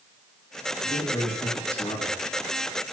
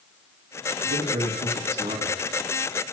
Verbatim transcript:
Jen to je snad snad.